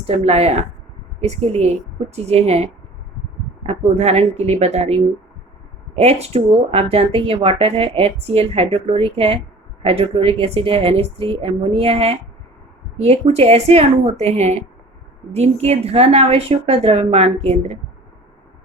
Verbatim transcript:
System लाया, इसके लिए कुछ चीज़ें हैं, आपको उदाहरण के लिए बता रही हूँ। एच टू ओ आप जानते हैं ये वाटर है, एच सी एल हाइड्रोक्लोरिक है, हाइड्रोक्लोरिक एसिड है, एन एच थ्री एमोनिया है। ये कुछ ऐसे अणु होते हैं जिनके धन आवेशों का द्रव्यमान केंद्र